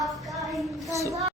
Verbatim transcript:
So,